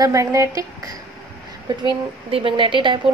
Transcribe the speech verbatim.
The magnetic between the magnetic dipole